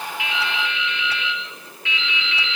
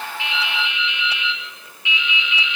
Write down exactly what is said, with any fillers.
(no speech)